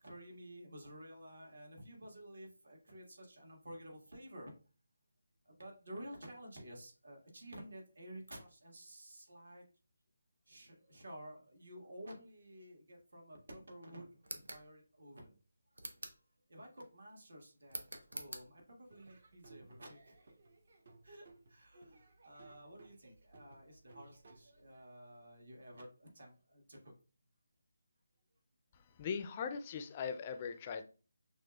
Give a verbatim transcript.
creamy mozzarella, and a few basil leaves uh, create such an unforgettable flavor. But the real challenge is uh, achieving that airy crust and slight sh- char you only get from a proper wood-fired oven. If I could master that at home, I'd probably make pizza every week. uh, what do you think uh, is the hardest dish uh, you ever attempt uh, to cook? The hardest dish I've ever tried